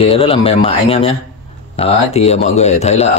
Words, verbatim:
rất là mềm mại anh em nhé. Đấy, thì mọi người thấy là